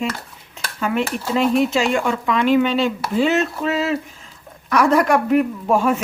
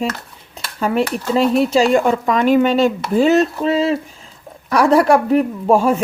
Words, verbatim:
हमें इतना ही चाहिए। और पानी मैंने बिल्कुल आधा कप भी बहुत